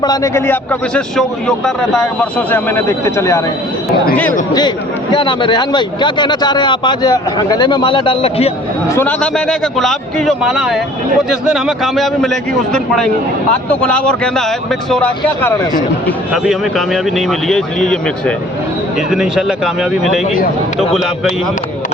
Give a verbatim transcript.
बढ़ाने के लिए आपका विशेष योगदान रहता है, वर्षों से हम इन्हें देखते चले आ रहे हैं। जी जी क्या नाम है? रेहान भाई, क्या कहना चाह रहे हैं आप? आज गले में माला डाल रखी है, सुना था मैंने कि गुलाब की जो माला है वो जिस दिन हमें कामयाबी मिलेगी उस दिन पड़ेंगी, आज तो गुलाब और गेंदा है, मिक्स हो रहा है, क्या कारण है इसका? अभी हमें कामयाबी नहीं मिली है इसलिए ये मिक्स है, इस दिन इंशाल्लाह कामयाबी मिलेगी तो गुलाब का ही